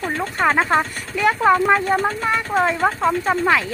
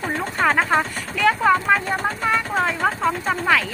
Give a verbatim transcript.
คุณลูกค้านะคะเรียกร้องมาเยอะมากๆเลยว่าพร้อมจำหน่าย